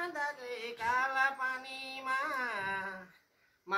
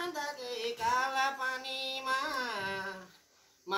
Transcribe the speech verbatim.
Dari kala panima